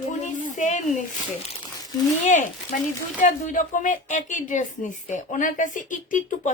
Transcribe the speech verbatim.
উনি সেম নিচ্ছে, নিয়ে মানে দুইটা দুই রকমের একই ড্রেস নিচ্ছে, ওনার কাছে একটু একটু